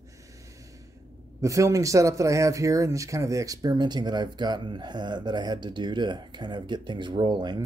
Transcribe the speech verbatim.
The filming setup that I have here, and just kind of the experimenting that I've gotten, uh, that I had to do to kind of get things rolling.